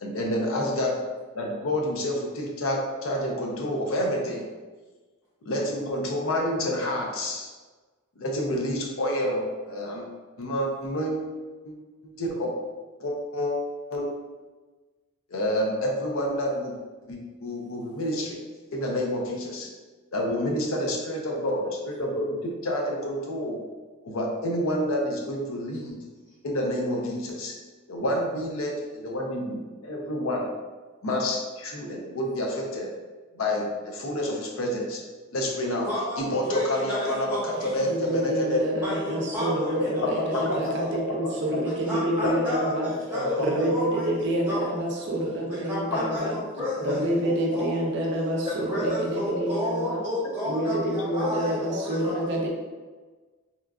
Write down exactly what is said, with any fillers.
and, and then ask that, that God himself will take charge, charge and control of everything. Let him control minds and hearts. Let him release oil, anointing upon uh, everyone that will be, will, will ministry in the name of Jesus. That will minister the Spirit of God. The Spirit of God will take charge and control over anyone that is going to lead in the name of Jesus. The one being led and the one being led. Everyone must, should, and will be affected by the fullness of his presence. Let's pray now.